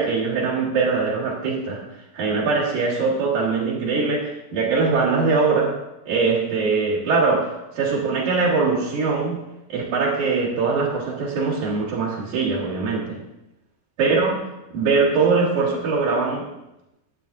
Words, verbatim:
que ellos eran verdaderos artistas. A mí me parecía eso totalmente increíble, ya que las bandas de ahora, este, claro, se supone que la evolución es para que todas las cosas que hacemos sean mucho más sencillas, obviamente. Pero ver todo el esfuerzo que lograban